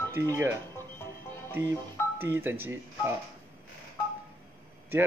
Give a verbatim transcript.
第一个，第一第一等级好。